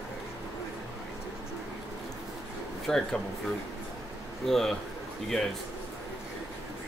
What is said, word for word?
Try a couple fruit. Ugh, you guys.